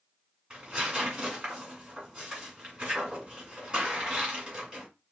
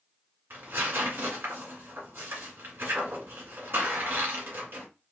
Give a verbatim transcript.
(no speech)